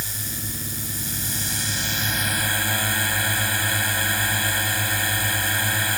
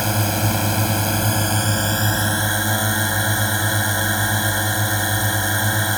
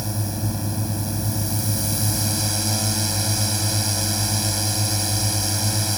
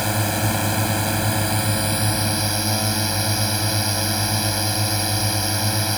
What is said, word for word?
(no speech)